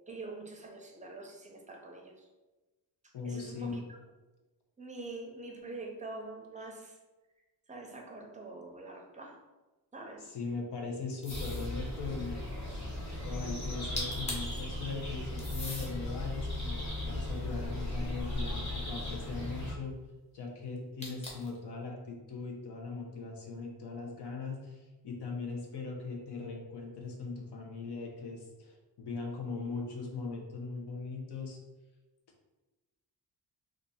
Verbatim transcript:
que llevo muchos años sin verlos y sin estar con ellos. Uy, Eso es un poquito sí. mi, mi proyecto más, ¿sabes? A corto o largo plazo, ¿sabes? Sí, me parece súper bonito y ay, te deseo como mucha suerte y sé que donde vayas como vas a ayudar a mucha gente y la gente te va a apreciar mucho, ya que tienes como toda la actitud y toda la motivación y todas las ganas. Y también espero que te reencuentres con tu familia y que es- vean como muchos momentos muy bonitos.